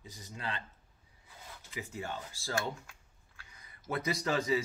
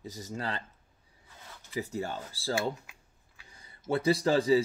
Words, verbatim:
This is not fifty dollars. So what this does is